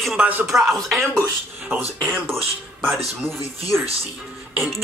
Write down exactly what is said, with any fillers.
taken by surprise. I was ambushed. I was ambushed by this movie theater seat. And